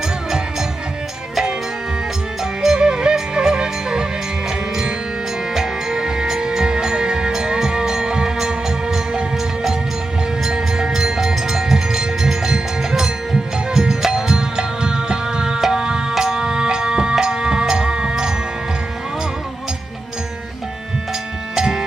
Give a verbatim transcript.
(no speech)